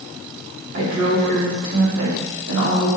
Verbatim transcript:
I drove her in the face and all